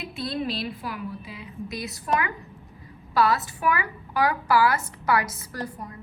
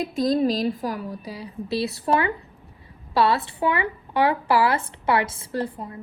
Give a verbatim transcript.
तीन main form होते हैं, बेस फॉर्म, पास्ट फॉर्म और पास्ट पार्टिसिपल फॉर्म।